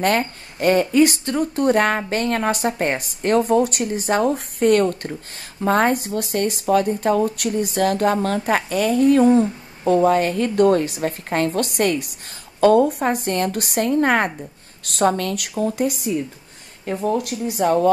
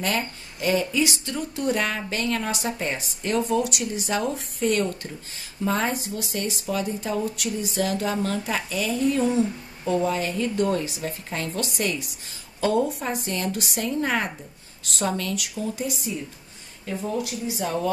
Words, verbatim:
né, é, estruturar bem a nossa peça. Eu vou utilizar o feltro, mas vocês podem estar utilizando a manta R um ou a R dois, vai ficar em vocês. Ou fazendo sem nada, somente com o tecido. Eu vou utilizar o